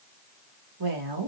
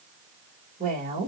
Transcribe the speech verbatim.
Well,